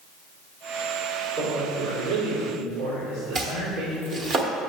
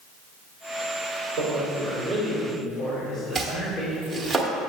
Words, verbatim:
But what we're really looking for is the center page of the